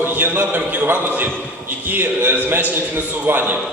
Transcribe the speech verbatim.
Є напрямки в галузі, які зменшені фінансування.